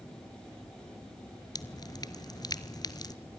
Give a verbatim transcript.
(no speech)